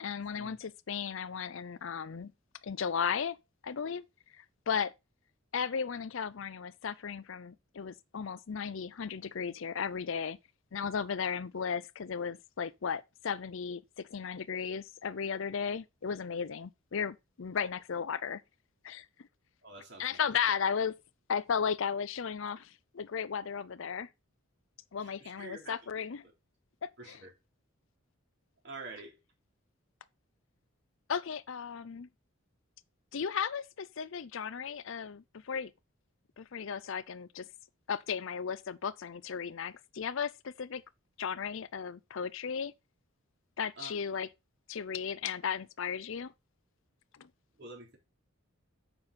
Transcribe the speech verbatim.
And when I went to Spain, I went in um, in July, I believe. But everyone in California was suffering from, it was almost ninety, one hundred degrees here every day. And I was over there in bliss because it was like, what, seventy, sixty-nine degrees every other day. It was amazing. We were right next to the water. Oh, that sounds And I felt bad. I was, I felt like I was showing off the great weather over there while my family was suffering. For sure. Alrighty. Okay, um, do you have a specific genre of, before you, before you go, so I can just update my list of books I need to read next, do you have a specific genre of poetry that um, you like to read and that inspires you? Well, let me think.